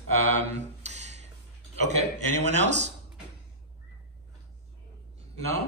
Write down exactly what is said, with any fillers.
Um, okay, anyone else? No?